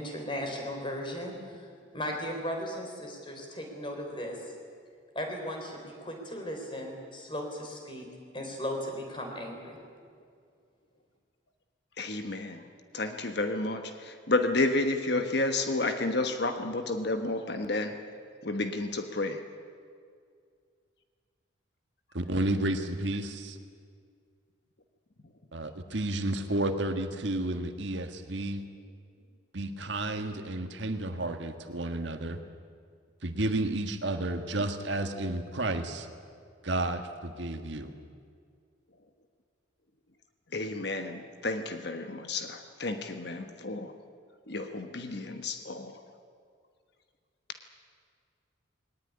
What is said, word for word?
International Version. My dear brothers and sisters, take note of this. Everyone should be quick to listen, slow to speak, and slow to become angry. Amen. Thank you very much. Brother David, if you're here, so I can just wrap the both of them up and then we begin to pray. Good morning, grace and peace. Uh, Ephesians four thirty-two in the E S V. Be kind and tenderhearted to one another, forgiving each other just as in Christ God forgave you. Amen. Thank you very much, sir. Thank you, ma'am, for your obedience. Or